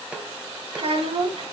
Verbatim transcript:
Anyone?